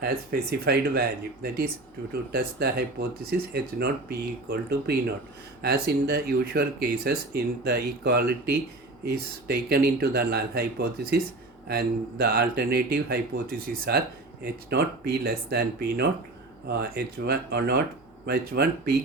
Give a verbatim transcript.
as specified value, that is to, to test the hypothesis H naught P equal to P naught. As in the usual cases, in the equality is taken into the null hypothesis and the alternative hypotheses are H naught P less than P naught, uh, H one or not H one P